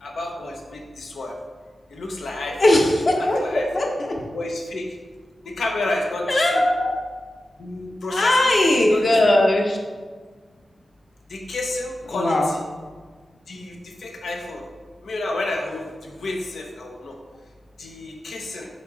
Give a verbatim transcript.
Abba boys make this one. It looks like iPhone. It looks like iPhone. But it's fake. The camera is not the same. Processing is not the same. Gosh. The casing quality, wow. the the fake iPhone. Me now when I hold the weight itself, I will know. The casing